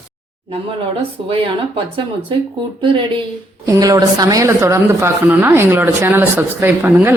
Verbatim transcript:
நம்மளோட சுவையான பச்சை மொச்சை கூட்டு ரெடி. எங்களோட சமையலை தொடர்ந்து பார்க்கணும்னா எங்களோட சேனலை சப்ஸ்கிரைப் பண்ணுங்க.